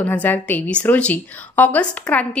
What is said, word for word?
दोन हजार तेवीस रोजी ऑगस्ट क्रांती